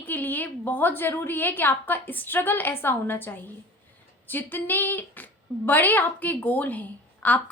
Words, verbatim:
के लिए बहुत ज़रूरी है कि आपका स्ट्रगल ऐसा होना चाहिए, जितने बड़े आपके गोल हैं, आपका